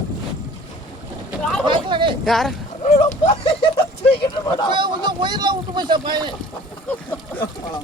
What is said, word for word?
யார் உயிரெல்லாம் விட்டு போய்